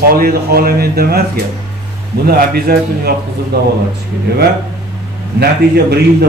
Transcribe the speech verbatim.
xohlaydi xohlamaydi emas gap. Buni обязательно yotqizib davolatish kerak va natija bir yilda